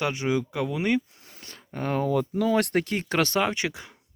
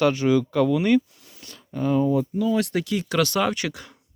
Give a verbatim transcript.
висаджую кавуни. От. Ну, ось такий красавчик.